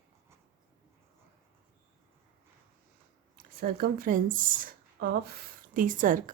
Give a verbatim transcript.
circumference of the circle